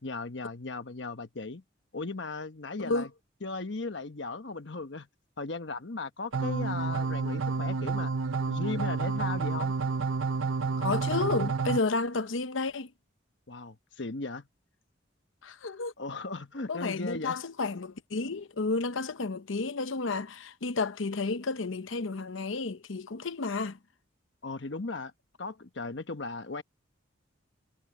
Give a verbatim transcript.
nhờ nhờ nhờ bà nhờ bà chỉ. Ủa nhưng mà nãy giờ là Ừ. chơi với lại giỡn không bình thường à. Thời gian rảnh bà có cái à, rèn luyện sức khỏe kiểu mà gym hay là thể thao gì không? Có chứ. Bây giờ đang tập gym đây. Wow, xịn vậy. Ủa, Cũng ê, phải ghê nâng vậy. cao sức khỏe một tí. Ừ, nâng cao sức khỏe một tí. Nói chung là đi tập thì thấy cơ thể mình thay đổi hàng ngày thì cũng thích mà. Ồ thì đúng là có trời, nói chung là quan